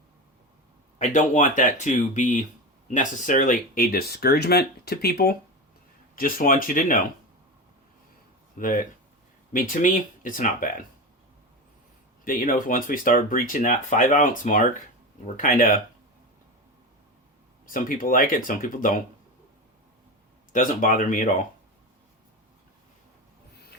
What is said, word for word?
I don't want that to be necessarily a discouragement to people. Just want you to know that, I mean, to me, it's not bad. But, you know, once we start breaching that five ounce mark, we're kind of, some people like it, some people don't. Doesn't bother me at all.